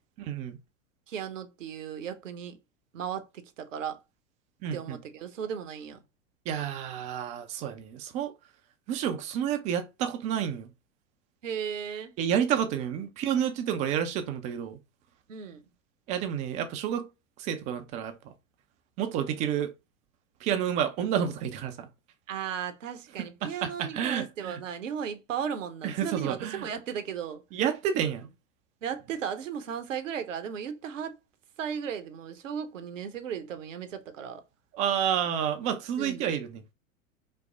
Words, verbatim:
うん。ピアノっていう役に回ってきたからってうん。うん。思ったけど、そうでもないんや。いやー、そうやね。そう、むしろその役やったことないんよ。へえ。え、やりたかったけど、ピアノやってたんからやらしようと思ったけど、うん。いや、でもね、やっぱ小学生とかだったら、やっぱ、もっとできるピアノ上手い女の子とかいたからさ。ああ、確かにピアノに関してはな、日本いっぱいあるもんな。ちなみにそうそう。私もやってたけど、やっててんやん。やってた。私もさんさいぐらいから、でも言ってはっさいぐらいでもう小学校にねん生ぐらいで多分やめちゃったから。あー、まあ続いてうん。はいるね。